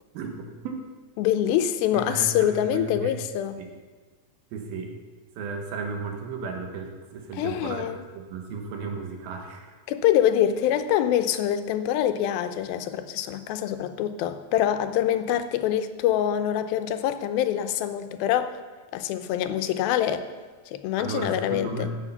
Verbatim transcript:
Bellissimo, Eh, assolutamente quindi questo. sì, sì, sì, sa- sarebbe molto più bello che se, se il temporale Eh, fosse una sinfonia musicale. che poi devo dirti, in realtà a me il suono del temporale piace, cioè sopra- se sono a casa soprattutto, però addormentarti con il tuono, la pioggia forte a me rilassa molto, però la sinfonia musicale, cioè, immagina Allora, secondo me, veramente.